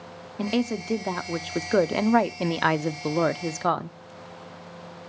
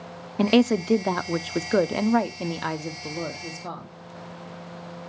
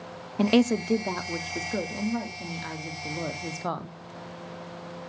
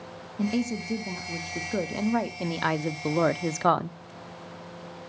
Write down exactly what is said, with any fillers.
And Asa did that which was good and right in the eyes of the Lord his God.